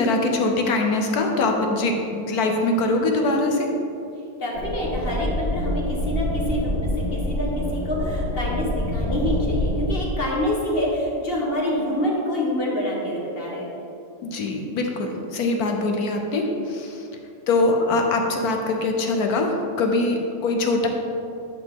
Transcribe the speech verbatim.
तरह की छोटी काइंडनेस का तो आप जी लाइफ में करोगे दोबारा से? डेफ़िनेट हर एक बार हमें किसी न किसी रूप से किसी न किसी को काइंडनेस दिखानी ही चाहिए क्योंकि एक काइंडनेस ही है जो हमारे ह्यूमन को ह्यूमन बना के रखता है। जी, बिल्कुल, सही बात बोली आपने। तो अ, आपसे बात करके अच्छा लगा। कभी कोई छोटा